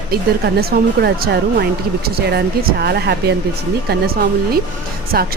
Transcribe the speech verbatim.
ఇద్దరు కన్యస్వాములు కూడా వచ్చారు మా ఇంటికి భిక్ష చేయడానికి. చాలా హ్యాపీ అనిపించింది. కన్యస్వాముల్ని సాక్షి